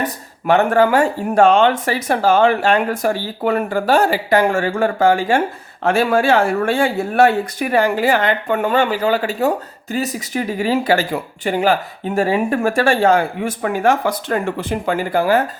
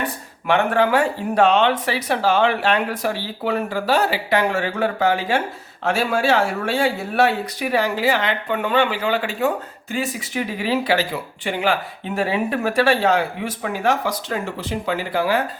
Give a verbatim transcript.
மறந்துடாமல் இந்த all sides and all angles R ஈக்குவல்ன்றது தான் ரெக்டாங்குலர் ரெகுலர் பாலிகன். அதே மாதிரி அதனுடைய எல்லா எக்ஸ்டீரியர் ஆங்கிளையும் ஆட் பண்ணோம்னா நம்மளுக்கு எவ்வளோ கிடைக்கும், த்ரீ சிக்ஸ்டி டிகிரின்னு கிடைக்கும். சரிங்களா, இந்த ரெண்டு மெத்தடை யூஸ் பண்ணி தான் ஃபஸ்ட் ரெண்டு கொஸ்டின் பண்ணியிருக்காங்க.